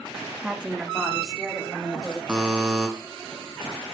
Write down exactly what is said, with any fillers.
Catching your father scared it when they did it.